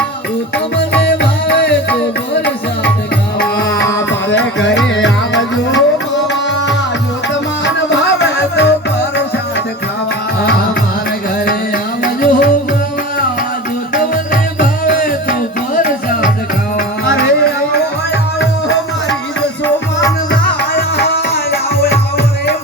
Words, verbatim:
હું તમને ભાવે તો વરસાદ ખાવા મારે ઘરે આવજો માવા જો તમને ભાવે તો વરસાદ ખાવા મારે ઘરે આવજો માવા જો તમને ભાવે તો વરસાદ ખાવા અરે આવો આવો મારી જસો માન